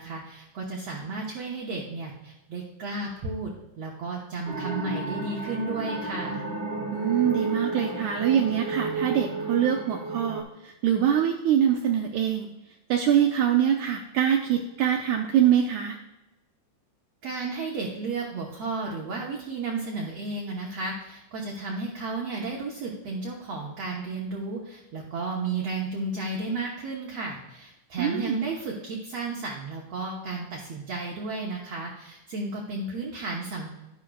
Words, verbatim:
นะคะก็จะสามารถช่วยให้เด็กเนี่ยได้กล้าพูดแล้วก็จำคำใหม่ได้ดีขึ้นด้วยค่ะอืมดีมากเลยค่ะแล้วอย่างเงี้ยค่ะถ้าเด็กเขาเลือกหัวข้อหรือว่าวิธีนำเสนอเองจะช่วยให้เขาเนี่ยค่ะกล้าคิดกล้าทำขึ้นไหมคะการให้เด็กเลือกหัวข้อหรือว่าวิธีนำเสนอเองอะนะคะก็จะทำให้เขาเนี่ยได้รู้สึกเป็นเจ้าของการเรียนรู้แล้วก็มีแรงจูงใจได้มากขึ้นค่ะแถอืมมยังได้ฝึกคิดสร้างสรรค์แล้วก็การตัดสินใจด้วยนะคะซึ่งก็เป็นพื้นฐานส